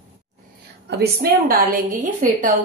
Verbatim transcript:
अब इसमें हम डालेंगे ये फेटा